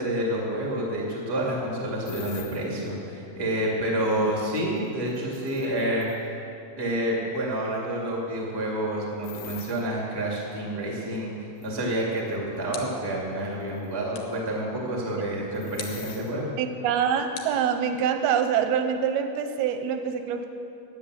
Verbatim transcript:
de los juegos, de hecho todas las consolas subieron de precio. Eh, pero sí, de hecho sí, eh, eh, bueno, hablando de los videojuegos, como tú mencionas, Crash Team Racing, no sabía que te gustaba o que alguna vez lo habías jugado. Cuéntame un poco sobre tu experiencia en ese juego. Me encanta, me encanta. O sea, realmente lo empecé, lo empecé creo